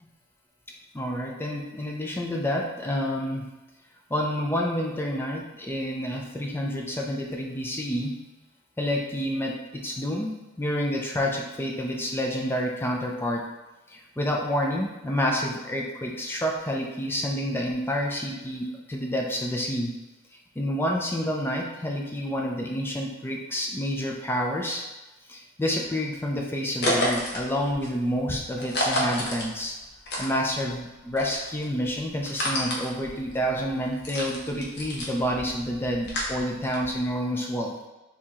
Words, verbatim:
All right. And in addition to that, um, on one winter night in uh, three hundred seventy-three B C E, Heleki met its doom, mirroring the tragic fate of its legendary counterpart. Without warning, a massive earthquake struck Heliki, sending the entire city to the depths of the sea. In one single night, Heliki, one of the ancient Greeks' major powers, disappeared from the face of the earth along with most of its inhabitants. A massive rescue mission consisting of over two thousand men failed to retrieve the bodies of the dead or the town's enormous wealth.